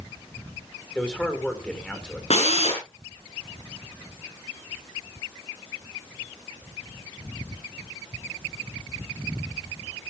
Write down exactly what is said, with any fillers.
It was hard work getting out to it.